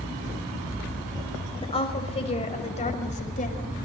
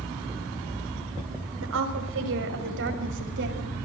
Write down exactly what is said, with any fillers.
an awful figure of the darkness of death.